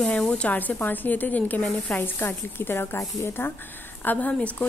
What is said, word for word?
हैं वो चार से पाँच लिए थे, जिनके मैंने फ्राइज़ काट की तरह काट लिया था। अब हम इसको